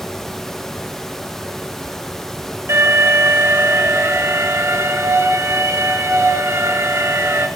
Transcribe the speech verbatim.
(no speech)